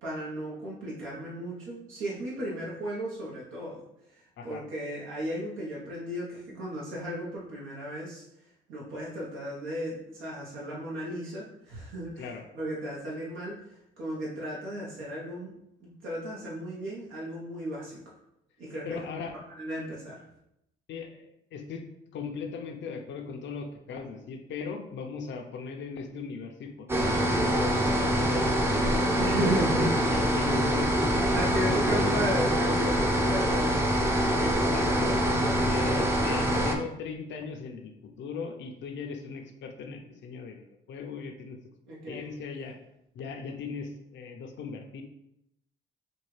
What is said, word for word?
para no complicarme mucho. Si es mi primer juego, sobre todo. Ajá. Porque hay algo que yo he aprendido, que es que cuando haces algo por primera vez, no puedes tratar de, o sea, hacer la Mona Lisa, Claro. porque te va a salir mal. Como que trata de hacer algo, trata de hacer muy bien algo muy básico. Y creo que Pero es la mejor ahora, manera de empezar. eh, estoy completamente de acuerdo con todo lo que acabas de decir, pero vamos a poner en este universo hipotético que tú eres el protagonista. ¿A qué otra cosa? Exacto. Este, yo treinta años en el futuro y tú ya eres un experto en el diseño de videojuegos, ya tienes Ok. experiencia, ya, ya, ya tienes eh, dos convertidos.